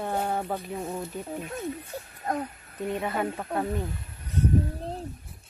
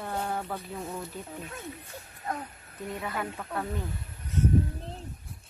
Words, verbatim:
Sa Bagyong Odette eh. Tinirahan pa kami.